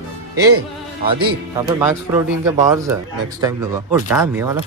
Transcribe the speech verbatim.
ए आदि यहाँ पे मैक्स प्रोटीन के बार्स है, नेक्स्ट टाइम लगा। और डैम ये वाला